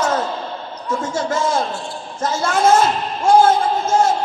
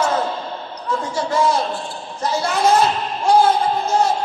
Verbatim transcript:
Ketika gol, sa ilalim.